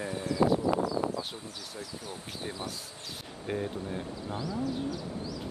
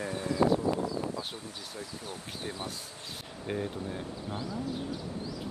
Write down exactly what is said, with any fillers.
えー、その場所に実際今日来てます。えっとね、ななじゅうちょ